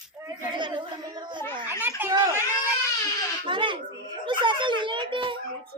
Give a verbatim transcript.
Lu